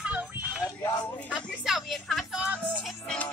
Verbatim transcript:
Help yourself. We had hot dogs, chips, and